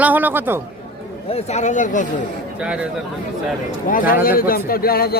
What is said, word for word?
হলো কত? চার হাজার কত? চার হাজার, চার হাজার।